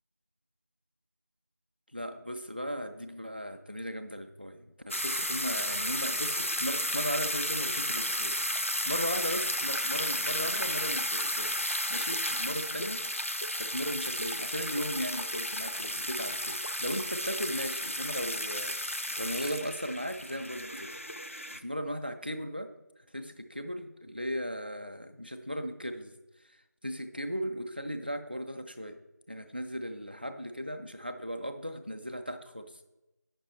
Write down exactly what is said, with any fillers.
لا بص بقى هديك بقى تمرينه جامده للباي. انت هتشوف هما يعني هما بص مره مره على الفريق كده وتنزل بالفوق. مره واحده بس، مره مره مره واحده مره من الفوق. ماشي. المره الثانيه هتمرن بشكل عشان اليوم يعني ما تبقاش معاك وتتعب كده. لو انت بتاكل ماشي، انما لو لو الموضوع ده مؤثر معاك زي ما بقول لك كده، تتمرن واحده على الكيبل بقى. هتمسك الكيبل اللي هي مش هتمرن الكيرلز، تمسك الكيبل وتخلي دراعك ورا ظهرك شويه، يعني هتنزل الحبل كده، مش الحبل بقى، القبضه هتنزلها تحت خالص.